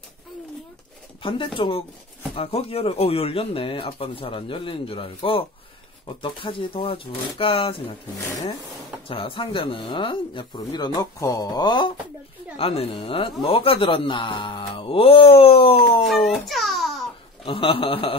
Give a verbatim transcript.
아니요. 반대쪽, 아, 거기 열어, 어, 열렸네. 아빠는 잘 안 열리는 줄 알고, 어떡하지 도와줄까 생각했네. 자, 상자는 옆으로 밀어넣고, 안에는 뭐가 들었나? 오! 상자!